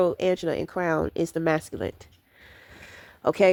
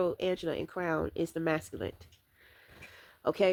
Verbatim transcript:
Angela in Crown is the masculine. Okay.